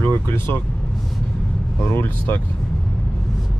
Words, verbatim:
Рулевое колесо, руль так